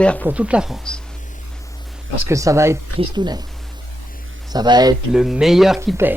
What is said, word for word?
pour toute la France. Parce que ça va être tristounet. Ça va être le meilleur qui perd.